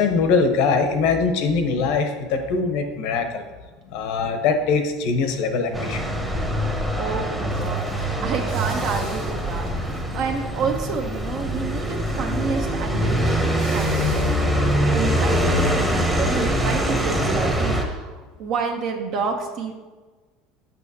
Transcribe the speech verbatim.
That noodle guy, imagine changing life with a two minute miracle. Uh, that takes genius level ambition. Oh my god, I can't argue with that. And also, you know, you need the funniest animation possible. I mean, I remember when my kids while their dog's teeth